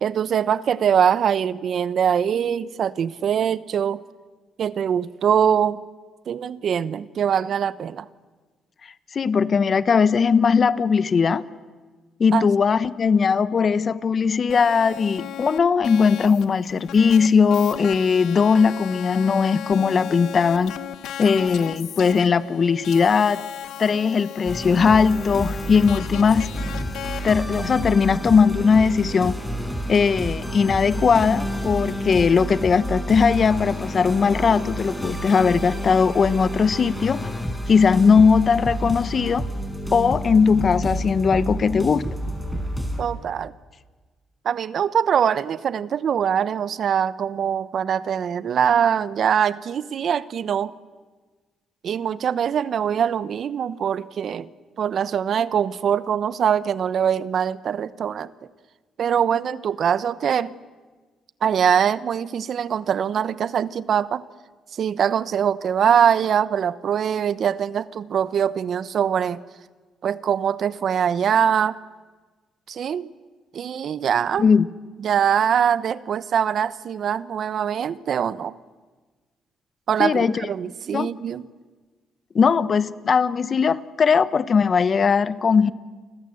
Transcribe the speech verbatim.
Que tú sepas que te vas a ir bien de ahí, satisfecho, que te gustó, ¿sí me entiendes? Que valga la pena. Sí, porque mira que a veces es más la publicidad y tú Así vas engañado por esa publicidad y uno, encuentras un mal servicio, eh, dos, la comida no es como la pintaban eh, pues en la publicidad, tres, el precio es alto y en últimas, ter- o sea, terminas tomando una decisión eh, inadecuada porque lo que te gastaste allá para pasar un mal rato te lo pudiste haber gastado o en otro sitio, quizás no tan reconocido o en tu casa haciendo algo que te gusta. total. A mí me gusta probar en diferentes lugares, o sea, como para tenerla ya aquí sí, aquí no. Y muchas veces me voy a lo mismo porque por la zona de confort que uno sabe que no le va a ir mal en este restaurante. Pero bueno, en tu caso que allá es muy difícil encontrar una rica salchipapa, sí te aconsejo que vayas, la pruebes, ya tengas tu propia opinión sobre pues cómo te fue allá, ¿sí? Y ya, Mm. ya después sabrás si vas nuevamente o no. O la Sí, de pides hecho, a yo, domicilio. no, pues a domicilio creo porque me va a llegar con